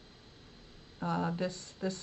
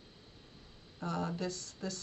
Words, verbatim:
uh, this this